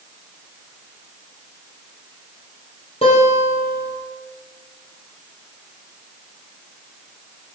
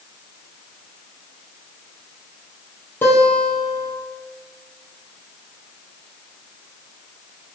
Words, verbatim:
(no speech)